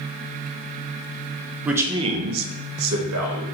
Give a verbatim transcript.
Which means, said Baloo,